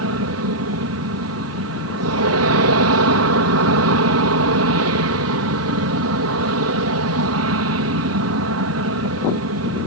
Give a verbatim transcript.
(no speech)